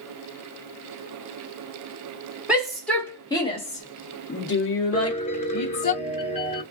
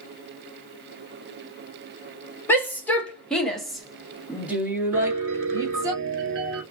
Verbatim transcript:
Mister Penis, do you like pizza?